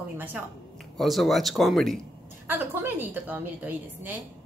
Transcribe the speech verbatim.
見ましょう。Also watch comedy. あとコメディとかを見るといいですね。